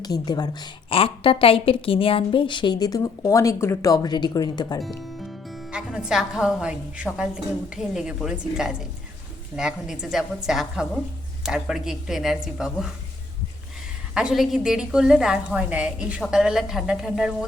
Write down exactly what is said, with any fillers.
কিনতে পারো। একটা টাইপের কিনে আনবে, সেই দিয়ে তুমি অনেকগুলো টব রেডি করে নিতে পারবে। এখনো চা খাওয়া হয়নি, সকাল থেকে উঠে লেগে পড়েছি কাজে। এখন নিচে যাবো, চা খাবো, তারপর গিয়ে একটু এনার্জি পাবো। আসলে কি দেরি করলে আর হয় না, এই সকালবেলা ঠান্ডা ঠান্ডার মধ্যে